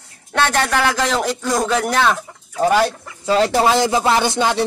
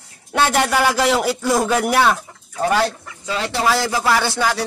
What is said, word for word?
Nandiyan talaga yung itlogan niya. Alright? So, ito nga yung ipapares natin